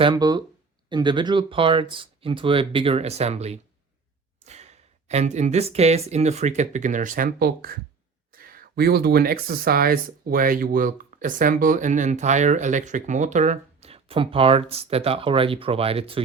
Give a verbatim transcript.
assemble individual parts into a bigger assembly. And in this case, in the FreeCAD Beginner's Handbook, we will do an exercise where you will assemble an entire electric motor from parts that are already provided to you.